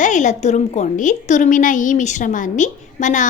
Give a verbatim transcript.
ఇలా తురుముకోండి. తురిమిన ఈ మిశ్రమాన్ని మన